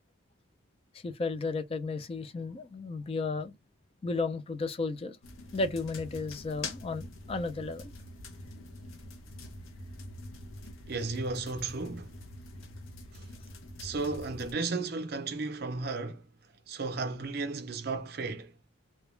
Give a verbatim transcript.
She felt the recognition be, uh, belonged to the soldiers. That humanity is uh, on another level. Yes, you are so true. So, and the lessons will continue from her, so her brilliance does not fade.